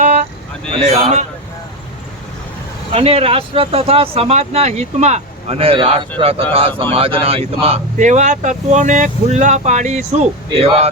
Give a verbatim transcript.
અને રાષ્ટ્ર તથા સમાજના હિતમાં અને રાષ્ટ્ર તથા સમાજના હિતમાં તેવા તત્વોને ખુલ્લા પાડીશું તેવા